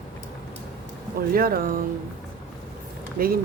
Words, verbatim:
올여름 맥인